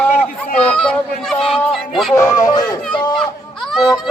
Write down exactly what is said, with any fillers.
Oka Vinta, Oka Vinta, Oka